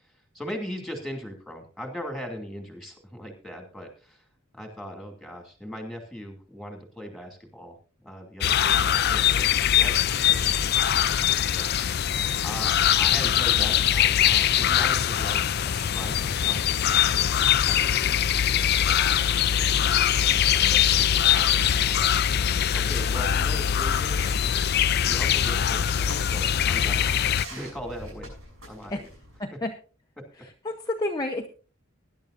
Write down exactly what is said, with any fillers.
So maybe he's just injury prone. I've never had any injuries like that, but I thought, oh gosh. And my nephew wanted to play basketball uh, the other day. uh, I hadn't played basketball. I'm going to call that a win. I'm out of here. That's the thing, right? It,